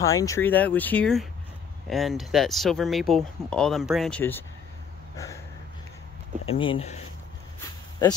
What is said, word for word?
pine tree that was here and that silver maple, all them branches. I mean, that's